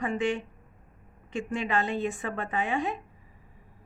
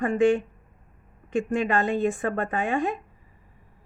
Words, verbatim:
फंदे कितने डालें ये सब बताया है।